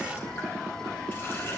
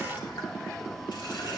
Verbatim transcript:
(no speech)